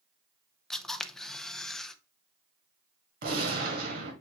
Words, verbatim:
(no speech)